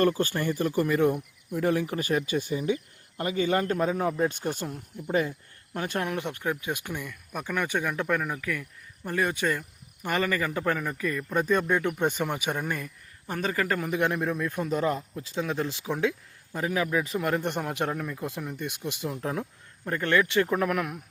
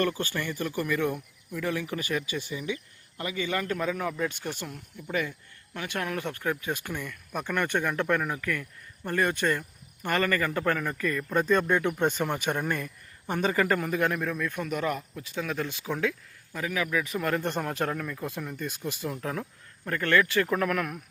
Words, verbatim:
బంధువులకు స్నేహితులకు మీరు వీడియో లింక్ను షేర్ చేసేయండి. అలాగే ఇలాంటి మరెన్నో అప్డేట్స్ కోసం ఇప్పుడే మన ఛానల్ని సబ్స్క్రైబ్ చేసుకుని పక్కనే వచ్చే గంట పైన నొక్కి మళ్ళీ వచ్చే నాలుగు గంట పైన నొక్కి ప్రతి అప్డేటు ప్రెస్ సమాచారాన్ని అందరికంటే ముందుగానే మీరు మీ ఫోన్ ద్వారా ఉచితంగా తెలుసుకోండి. మరిన్ని అప్డేట్స్ మరింత సమాచారాన్ని మీకోసం నేను తీసుకొస్తూ ఉంటాను. మరి ఇక లేట్ చేయకుండా మనం